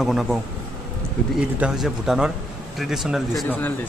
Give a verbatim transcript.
গনা পাও এই দুটা হৈছে ভুটানৰ ট্ৰেডিশনাল ডিশ ন